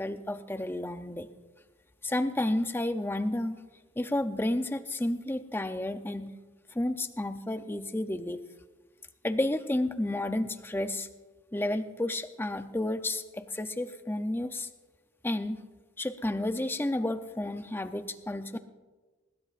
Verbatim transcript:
after a long day. Sometimes I wonder if our brains are simply tired and phones offer easy relief. Uh, Do you think modern stress level push uh, towards excessive phone use? And should conversation about phone habits also